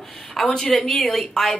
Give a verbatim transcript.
I want you to immediately either